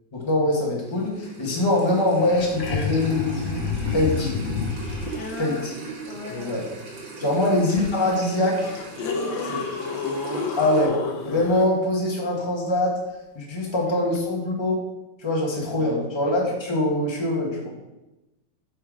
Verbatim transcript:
Donc non, ouais, ça va être cool. Et sinon, vraiment, en voyage qui peut aider, Tahiti. Tahiti. Ouais. Genre moi, les îles paradisiaques, ah ouais, vraiment posé sur un transat, juste entendre le son de l'eau, tu vois, genre c'est trop bien. Genre là, tu, je suis au- je suis heureux, tu vois.